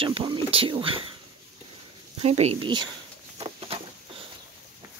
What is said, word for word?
jump on me too. Hi, baby.